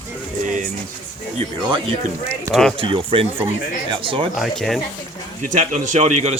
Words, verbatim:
And you'll be right. You can talk uh, to your friend from outside. I can. If you're tapped on the shoulder, you've got to